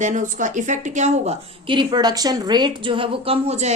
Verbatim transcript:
Then उसका effect क्या होगा कि रिप्रोडक्शन रेट जो है वो कम हो जाएगा।